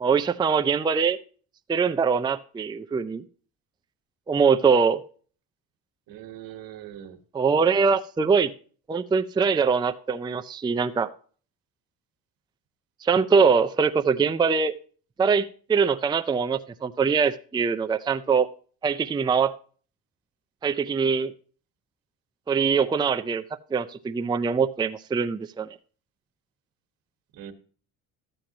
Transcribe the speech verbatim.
まあ、お医者さんは現場で知ってるんだろうなっていうふうに思うと、うーん。これはすごい、本当に辛いだろうなって思いますし、なんか、ちゃんと、それこそ現場で働いてるのかなと思いますね。そのとりあえずっていうのがちゃんと快適に回っ、快適に取り行われているかっていうのはちょっと疑問に思ったりもするんですよね。うん。